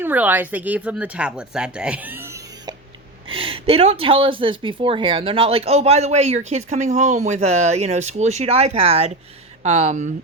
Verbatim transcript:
didn't realize they gave them the tablets that day. They don't tell us this beforehand. They're not like, oh, by the way, your kid's coming home with a, you know, school-issued iPad. Um,